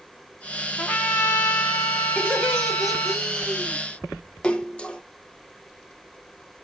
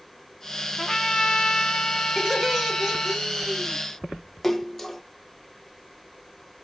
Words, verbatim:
(no speech)